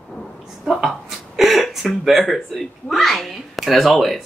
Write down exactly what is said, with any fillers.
Stop. It's embarrassing. Why? And as always,